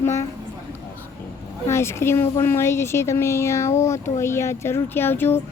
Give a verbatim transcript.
માં આઈસ્ક્રીમો પણ મળી જશે. તમે અહીંયા આવો તો અહીંયા જરૂરથી આવજો.